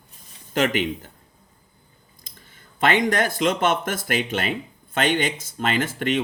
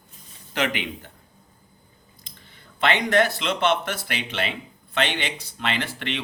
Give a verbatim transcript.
thirteenth. Find the slope of the straight line five x minus three